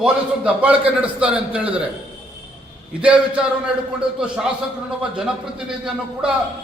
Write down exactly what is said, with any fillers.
ಪೊಲೀಸರು ದಬ್ಬಾಳಿಕೆ ನಡೆಸ್ತಾರೆ ಅಂತ ಹೇಳಿದ್ರೆ ಇದೇ ವಿಚಾರವನ್ನು ಹಿಡ್ಕೊಂಡು ಶಾಸಕರನ್ನೊಬ್ಬ ಜನಪ್ರತಿನಿಧಿಯನ್ನು ಕೂಡ